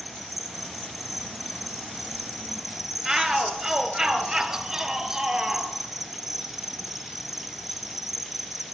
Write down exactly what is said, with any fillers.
Ow! Ow! Ow! Ow! Ow! Ow!